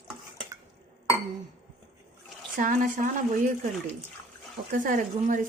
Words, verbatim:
చాలా చాలా పోయకండి, ఒక్కసారి గుమ్మరి